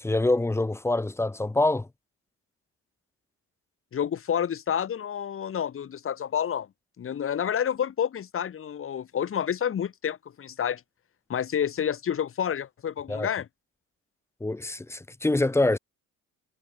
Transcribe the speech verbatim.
Você já viu algum jogo fora do estado de São Paulo? Jogo fora do estado, no... não, do, do estado de São Paulo, não. Eu, na verdade, eu vou em pouco em estádio. No... A última vez faz muito tempo que eu fui em estádio. Mas você, você já assistiu o jogo fora? Já foi para algum é. lugar? O... Que time você torce?